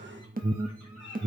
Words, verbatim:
(no speech)